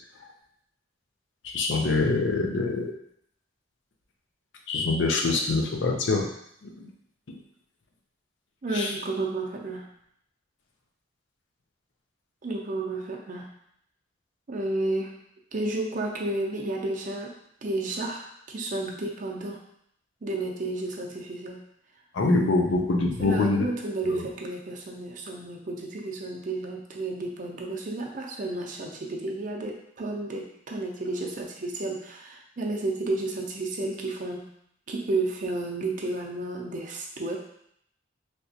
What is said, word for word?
Ce sont des, des, ce sont des choses qu'il ne faut pas dire. Oui, comment faire là? Comment faire là? Euh, et je crois qu'il y a des gens déjà qui sont dépendants de l'intelligence artificielle. Ah oui, beaucoup de beaucoup de... Tout le fait que les personnes sont hypothétiques, ils sont déjà très dépendants. Parce qu'il n'y a pas seulement ChatGPT, il y a des tonnes, des tonnes d'intelligence artificielle. Il y a les intelligences artificielles qui font, qui peuvent faire littéralement des sites web.